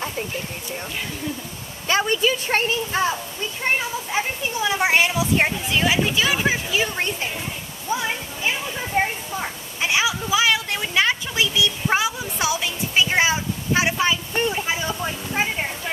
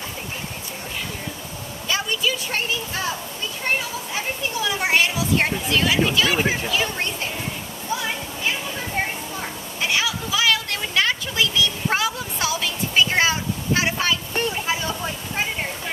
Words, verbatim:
I think they do too. Now we do training, uh, we train almost every single one of our animals here at the zoo, and we do it for a few reasons. One, animals are very smart, and out in the wild they would naturally be problem solving to figure out how to find food, how to avoid predators.